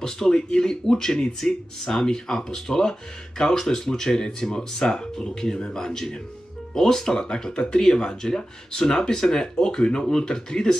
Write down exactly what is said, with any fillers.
apostoli ili učenici samih apostola, kao što je slučaj recimo sa Lukinim evanđeljem. Ostala, dakle, ta tri evanđelja su napisane okvirno unutar trideset